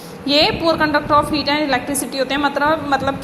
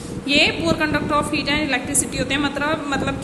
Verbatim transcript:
ये पोर conductor of heat and electricity होते हैं, मतलब मतलब